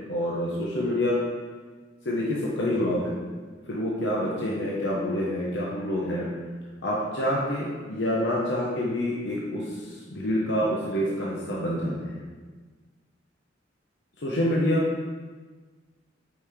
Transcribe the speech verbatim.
और social media से देखिए सबका ही जुड़ाव है। फिर वो क्या बच्चे हैं, क्या बूढ़े हैं, क्या हम लोग हैं। आप चाह के या ना चाह के भी एक उस भीड़ का, उस रेस का हिस्सा बन जाते हैं। Social media